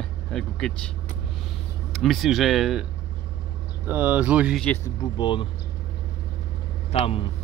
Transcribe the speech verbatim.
ako keď myslím, že uh, zložíte bubon tam